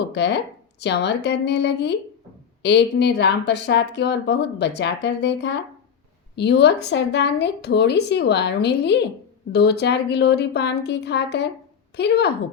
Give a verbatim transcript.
होकर चंवर करने लगी। एक ने राम प्रसाद की ओर बहुत बचा कर देखा। युवक सरदार ने थोड़ी सी वारुणी ली, दो चार गिलोरी पान की खाकर फिर वह